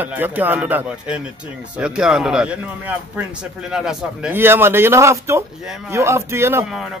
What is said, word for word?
Like you can't do that. About anything, so you can't no, do that. You know me have principle in that something there. Yeah, man, you don't have to. Yeah, man. You have to, you know. Come on,